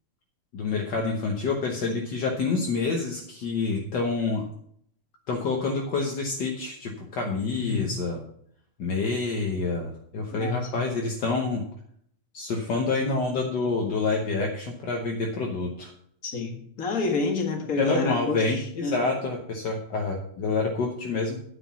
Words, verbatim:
do mercado infantil, eu percebi que já tem uns meses que estão estão colocando coisas do Stitch, tipo camisa, meia. Eu falei, rapaz, eles estão surfando aí na onda do, do live action para vender produto. Sim. Não, e vende, né? Porque a É galera normal, curte. vem, É. exato, a pessoa, a galera curte mesmo.